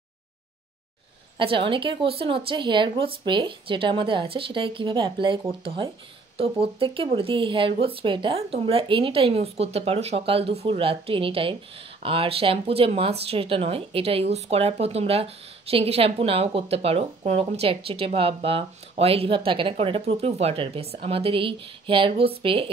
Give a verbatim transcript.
আচ্ছা, অনেকের কোশ্চেন হচ্ছে হেয়ার গ্রোথ স্প্রে যেটা আমাদের আছে সেটাকে কীভাবে অ্যাপ্লাই করতে হয়। তো প্রত্যেককে বলে দিই, এই হেয়ার গ্রোথ স্প্রেটা তোমরা এনি টাইম ইউজ করতে পারো, সকাল দুপুর রাত্রি এনি টাইম। আর শ্যাম্পু যে মাস্ট সেটা নয়, এটা ইউজ করার পর তোমরা সেঙ্কি শ্যাম্পু নাও করতে পারো, কোনো রকম চ্যাটচেটে ভাব বা অয়েলি ভাব থাকে না, কারণ এটা পুরোপুরি ওয়াটার বেস। আমাদের এই হেয়ার গ্রোথ স্প্রে